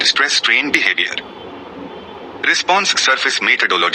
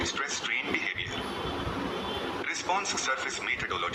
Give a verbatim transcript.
stress strain behavior. Response surface methodology.